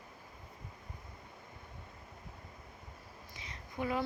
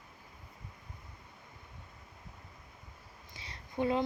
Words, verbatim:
ফুলৰ